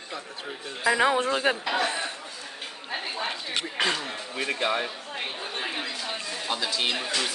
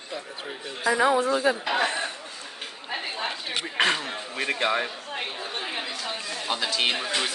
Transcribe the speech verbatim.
God, that's very good. I know, it was really good. We had a guy on the team who's